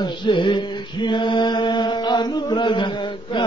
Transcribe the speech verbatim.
अनुग्रह